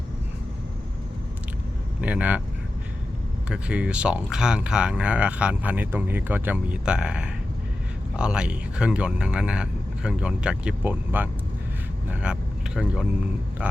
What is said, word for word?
เนี่ยนะก็คือสองข้างทางนะอาคารพาณิชย์ตรงนี้ก็จะมีแต่อะไรเครื่องยนต์ทั้งนั้นนะเครื่องยนต์จากญี่ปุ่นบ้างนะครับเครื่องยนต์